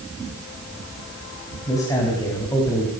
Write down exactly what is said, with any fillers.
Miss Abigail, openly.